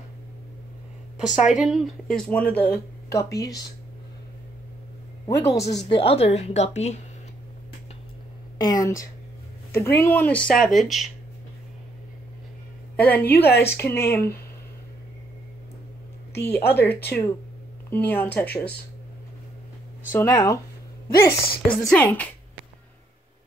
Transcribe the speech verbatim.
Poseidon is one of the guppies. Wiggles is the other guppy. And the green one is Savage. And then you guys can name the other two Neon Tetras. So now, this is the tank.